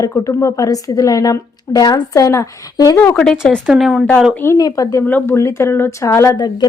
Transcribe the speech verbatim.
కుటుంబ పరిస్థితులైనా డ్యాన్స్ అయినా ఏదో ఒకటి చేస్తూనే ఉంటారు. ఈ నేపథ్యంలో బుల్లితెరలో చాలా దగ్గర